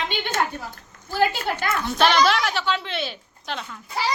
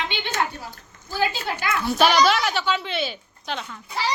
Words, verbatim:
आम्ही बी खाते मग पुरा तिखट. चला दोघांचा कॉम्प्युटर चला हा.